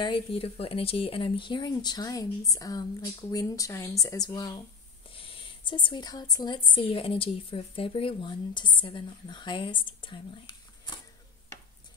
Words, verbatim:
Very beautiful energy, and I'm hearing chimes, um, like wind chimes as well. So sweethearts, let's see your energy for February first to seventh on the highest timeline.